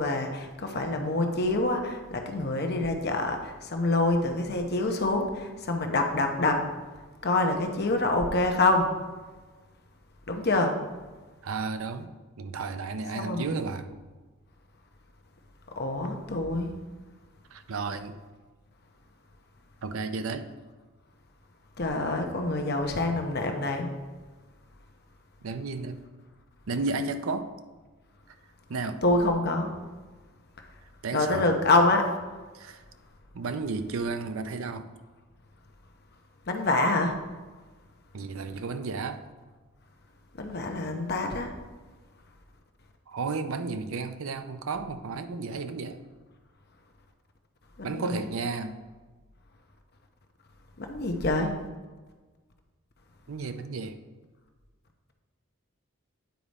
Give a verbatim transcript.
Về có phải là mua chiếu á, là cái người đi ra chợ xong lôi từ cái xe chiếu xuống, xong rồi đập đập đập coi là cái chiếu đó ok không, đúng chưa? À đúng, thời đại này ai làm chiếu đâu mà. Ủa tôi rồi ok chơi tới. Trời ơi, con người giàu sang nằm nệm này. Đếm gì nữa? Đếm gì ai cho có? Nào. Tôi không có. Đấy rồi tới lượt ông á. Bánh gì chưa ăn người ta thấy đâu? Bánh vả hả? Gì là có bánh giả? Bánh vả là anh Tát á. Ôi bánh gì mà chưa ăn thấy đâu? Không có, không phải bánh giả gì bánh giả. Bánh có thiệt nha. Bánh gì trời? Bánh gì bánh gì?